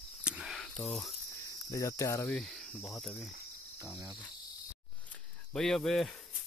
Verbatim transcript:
तो ले जाते यार, अभी बहुत अभी काम है यहाँ पे भाई। अब